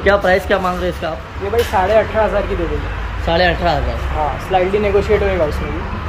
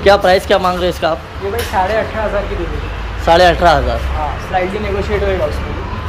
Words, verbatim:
क्या प्राइस क्या मांग रहे हैं इसका आप? ये भाई साढ़े अठारह हज़ार की दे देंगे। साढ़े अठारह हज़ार स्लाइडली नेगोशिएट होगा उसमें।